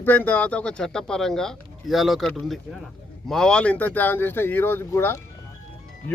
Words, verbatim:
అయిపోయిన తర్వాత ఒక చట్టపరంగా ఇవాళ ఒకటి ఉంది. మా వాళ్ళు ఇంత త్యాగం చేసినా ఈ రోజు కూడా